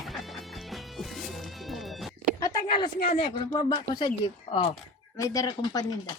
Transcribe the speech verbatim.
At ang alas nga na ako, napababa ko sa jeep. Oh, may dara kong paninda.